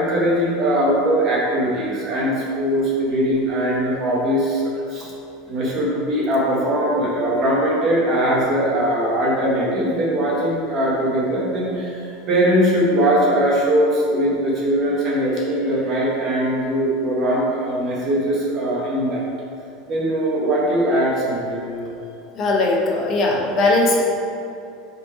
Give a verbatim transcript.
encouraging uh, outdoor activities and sports, reading, and hobbies uh, should be uh, perform, uh, promoted as a uh, alternative. Then watching uh, together. Then parents should watch uh, shows with the children and explain the right and include program uh, messages uh, in that. Then uh, what you add something? Uh, like uh, yeah balance